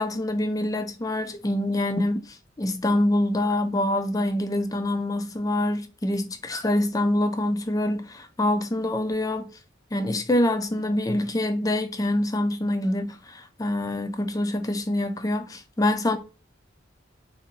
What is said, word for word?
altında bir millet var. İn- Yani İstanbul'da, Boğaz'da İngiliz donanması var. Giriş çıkışlar İstanbul'a kontrol altında oluyor. Yani işgal altında bir ülkedeyken Samsun'a gidip e, Kurtuluş Ateşi'ni yakıyor. Ben Sam